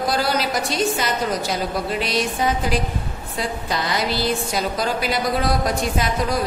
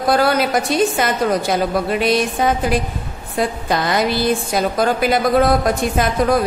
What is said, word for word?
કરો ને પછી સાતડો. ચાલો બગડે સાતડે સત્તાવીસ. ચાલો કરો પેલા બગડો પછી સાતડો.